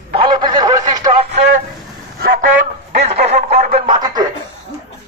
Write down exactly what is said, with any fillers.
ভালো বীজের বৈশিষ্ট্য আছে যখন বীজ বপন করবেন মাটিতে